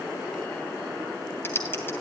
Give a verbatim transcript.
(no speech)